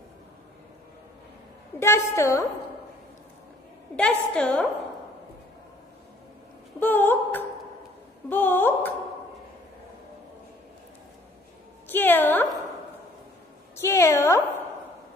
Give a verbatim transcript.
duster, duster, book, book, chair, chair,